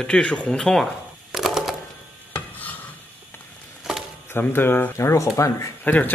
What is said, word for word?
这是红葱啊，咱们的羊肉好伴侣，来点酱。